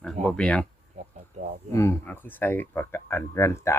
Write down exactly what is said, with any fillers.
นะบ่เป็นหยังอืมเอาคือใส่ปากกาอันแว่นตา